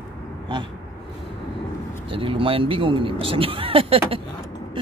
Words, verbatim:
Nah, jadi lumayan bingung ini pasangnya.